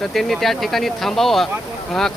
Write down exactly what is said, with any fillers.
तर त्यांनी त्या ठिकाणी थांबावं.